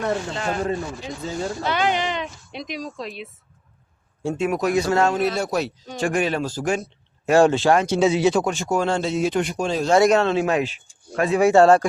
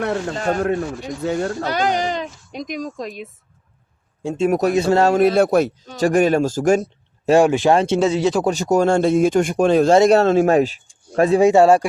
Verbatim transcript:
አይደለም ከምሬ ነው እግዚአብሔር ነው እንት ሙኮይስ እንት ሙኮይስ ምናምን ይለ ቆይ ችግር የለም እሱ ግን ያውልሽ አንቺ እንደዚህ እየተቆልሽ ከሆነ እንደዚህ እየጮሽ ከሆነ ዛሬ ገና ነው ማይሽ ከዚህ በፊት አላቀ